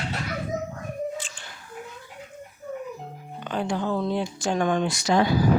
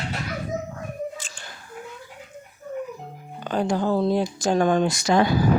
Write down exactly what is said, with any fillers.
ওই দেখো উনি হচ্ছেন আমার মিস্টার।